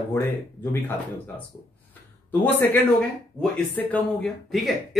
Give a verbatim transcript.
घोड़े जो भी खाते हैं उस घास को, तो वो सेकंड हो गए, वो इससे कम हो गया। ठीक है,